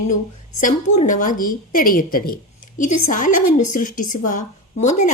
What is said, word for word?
ಸಂಪೂರ್ಣವಾಗಿ ತಡೆಯುತ್ತದೆ. ಇದು ಸಾಲವನ್ನು ಸೃಷ್ಟಿಸುವ ಮೊದಲ